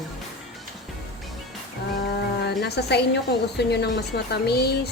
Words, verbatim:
Uh, nasa sa inyo kung gusto nyo ng mas matamis